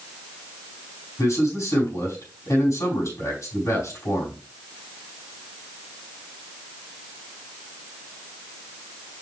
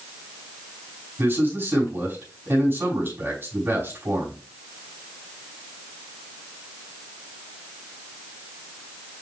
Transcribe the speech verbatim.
This is the simplest, and in some respects the best form.